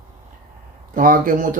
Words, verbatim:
Kahake mo